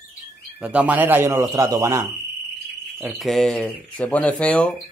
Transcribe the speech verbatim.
De todas maneras yo no los trato para nada. El que se pone feo